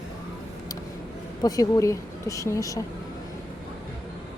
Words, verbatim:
По фігурі, точніше.